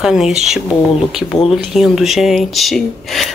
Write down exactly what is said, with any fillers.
neste bolo. Que bolo lindo, gente.